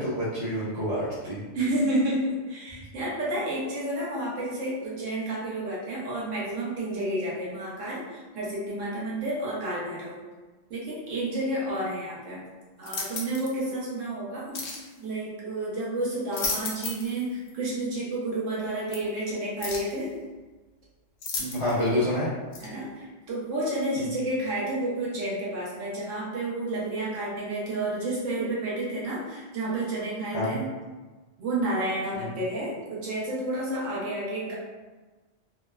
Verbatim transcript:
तो बच्ची भी उनको बाँटती। यार पता है एक चीज़ है ना वहाँ पे जैसे उज्जैन काफ़ी लोग आते हैं और मैक्सिमम तीन जगह ही जाते हैं, महाकाल, हरसिद्धि माता मंदिर और काल भैरव। लेकिन एक जगह और है यहाँ पे। अ, तुमने वो किस्सा सुना होगा लाइक जब वो सुदामा जी ने कृष्ण जी को गुरु माँ द्वारा दिए हुए चने खा लिए थे, हाँ, बिल्कुल सुना है। है ना? तो वो चने जिस जगह खाए थे वो भी उज्जैन के पास में, जहाँ पे वो लकड़ियाँ काटने गए थे और जिस पेड़ पे बैठे थे ना, जहाँ पे चने खाए हाँ, थे, वो नारायणा मंदिर है, उज्जैन से थोड़ा सा आगे आगे।